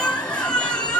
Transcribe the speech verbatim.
(no speech)